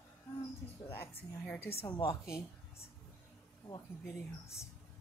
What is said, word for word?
I'm just relaxing out here. Do some walking, walking videos.